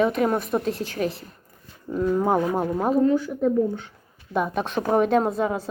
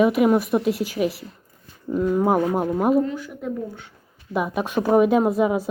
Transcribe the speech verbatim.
Я отримав сто тисяч рисів. Мало, мало, мало. Тому що ти бомж. Да, так що проведемо зараз